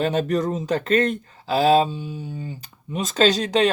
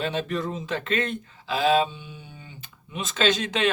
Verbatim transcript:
Набір такий, ем, ну скажіть, де я